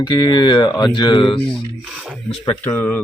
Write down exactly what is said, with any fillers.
ਕਿ ਅੱਜ ਇੰਸਪੈਕਟਰ